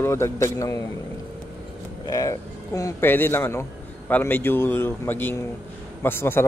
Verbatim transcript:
Pero dagdag ng eh, kung pwede lang ano, para medyo maging mas masarap